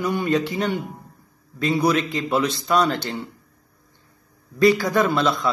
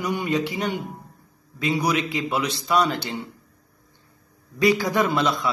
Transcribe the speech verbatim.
नुम यकीनन बिंगोरे के बलुस्तान अटिन बेकदर मलखा